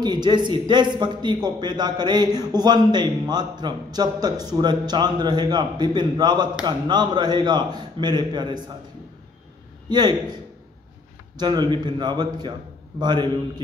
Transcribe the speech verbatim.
की जैसी देशभक्ति को पैदा करे। वंदे मातरम। जब तक सूरज चांद रहेगा, बिपिन रावत का नाम रहेगा। मेरे प्यारे साथियों, यह जनरल बिपिन रावत क्या बारे में उनकी